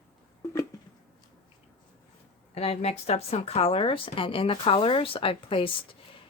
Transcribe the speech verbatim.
And I've mixed up some colors, and in the colors I've placed